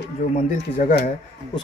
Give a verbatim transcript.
जो मंदिर की जगह है उस